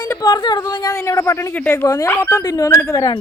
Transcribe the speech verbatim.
അതിന്റെ പുറത്ത് കിടത്തുന്നത് ഞാൻ നിന്നെ ഇവിടെ പട്ടിണി കിട്ടേക്കോ, നീ മൊത്തം തിന്നുവോ നിനക്ക് തരാണ്ട്.